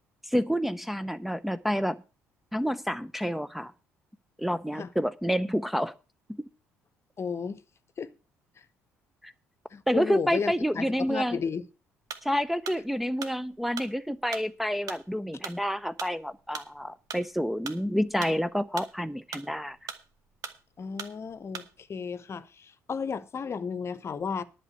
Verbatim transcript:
ซื้อหุ้นอย่างชาญน่ะหน่อยหน่อยไปแบบทั้งหมดสามเทรลค่ะ รอบเนี้ยค่ะคือแบบเน้นภูเขา โอ้แต่ก็คือไปไปอยู่อยู่ในเมืองใช่ก็คืออยู่ในเมืองวันหนึ่งก็คือไปไปแบบดูหมีแพนด้าค่ะไปแบบเอ่อไปศูนย์วิจัยแล้วก็เพาะพันธุ์หมีแพนด้าอ๋อโอเคค่ะเอออยากทราบอย่างหนึ่งเลยค่ะว่า